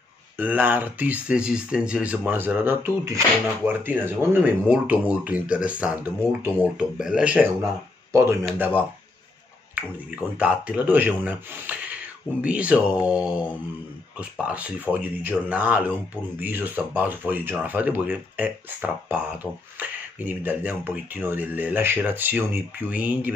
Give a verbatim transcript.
L'artista esistenzialista, buonasera a tutti. C'è una quartina secondo me molto molto interessante, molto molto bella. C'è una foto che mi andava, uno dei miei contatti, là dove c'è un, un viso cosparso di foglie di giornale, oppure un viso stampato su foglie di giornale, fate voi, che è strappato, quindi mi dà l'idea un pochettino delle lacerazioni più intime.